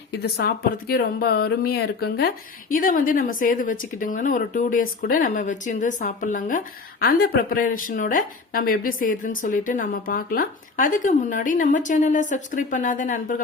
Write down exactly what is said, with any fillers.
இது சாப்பிட்றதுக்கே ரொம்ப அருமையா இருக்குங்க. இதை வந்து நம்ம சேர்த்து வச்சுக்கிட்டோங்கன்னா ஒரு டூ டேஸ் கூட நம்ம வச்சிருந்து சாப்பிடலாங்க. அந்த ப்ரிப்பரேஷனோட நம்ம எப்படி செய்யுதுன்னு சொல்லிட்டு நம்ம பார்க்கலாம். அதுக்கு முன்னாடி நம்ம சேனலை சப்ஸ்கிரைப் பண்ணாத நண்பர்கள்